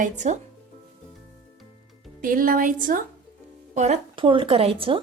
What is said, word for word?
तेल लावायचं, परत फोल्ड करायचं